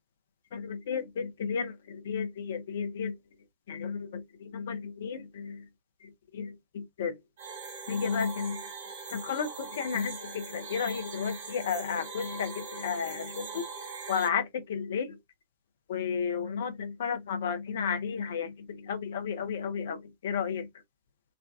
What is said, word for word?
شهر بس هي سبيس كلير ديت ديت ديت ديت يعني هم الممثلين هما الاتنين ممثلين جدا. هي بقى كانت طب خلاص بصي انا عندي فكرة، ايه رأيك دلوقتي اخش اجيب اشوفه وابعتلك اللينك ونقعد نتفرج مع بعضينا عليه، هيعجبك قوي قوي قوي قوي قوي، ايه رأيك؟